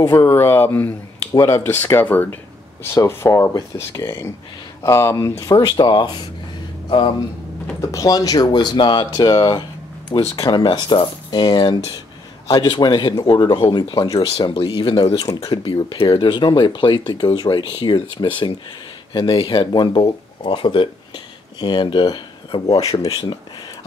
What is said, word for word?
Over um, what I've discovered so far with this game. Um, first off, um, the plunger was not uh, was kind of messed up, and I just went ahead and ordered a whole new plunger assembly, even though this one could be repaired. There's normally a plate that goes right here that's missing, and they had one bolt off of it and uh, a washer missing.